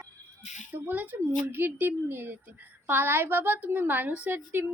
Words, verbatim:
তো বলেছে মুরগির ডিম নিয়ে যেতে। পালাই বাবা, তুমি মানুষের ডিম